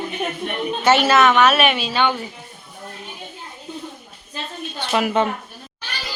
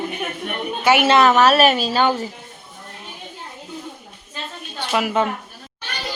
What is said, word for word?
Cây nào mà lên mình đâu gì. Con bông.